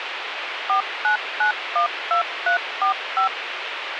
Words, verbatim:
(no speech)